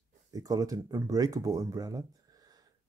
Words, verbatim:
Ik call het een unbreakable umbrella.